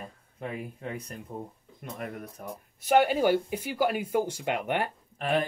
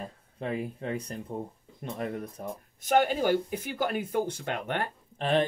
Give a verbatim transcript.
Very, very simple, not over the top. So anyway, if you've got any thoughts about that, uh,